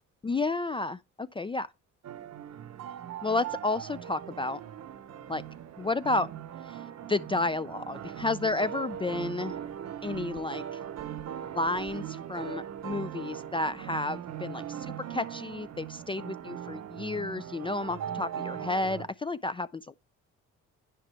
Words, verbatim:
Yeah. Okay, yeah. Well, let's also talk about, like, what about the dialogue? Has there ever been any, like, lines from movies that have been, like, super catchy, they've stayed with you for years, you know them off the top of your head? I feel like that happens a